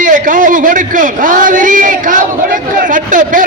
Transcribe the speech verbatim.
காவு கொடுக்கும் காவிரியை காவு கொடுக்கும் சட்ட